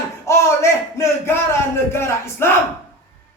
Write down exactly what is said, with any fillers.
oleh negara-negara Islam.